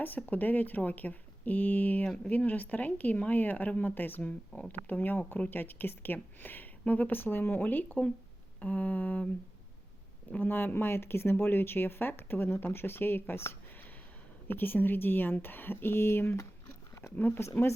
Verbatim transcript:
песику дев'ять років. І він вже старенький і має ревматизм, тобто в нього крутять кістки. Ми виписали йому олійку, вона має такий знеболюючий ефект, видно, там щось є, якась, якийсь інгредієнт. І ми, ми